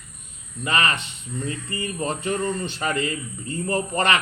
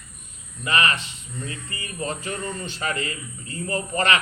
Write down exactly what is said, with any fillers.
না স্মৃতির বচন অনুসারে ভীম পরাক্রমী।